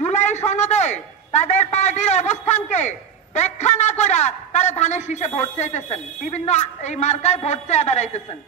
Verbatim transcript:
জুলাই সনদে তাদের পার্টির অবস্থানকে ব্যাখ্যা না করে তারা ধানের শীষে ভোট চাইতেছেন, বিভিন্ন এই মার্কায় ভোট চেয়ে বেড়াইতেছেন।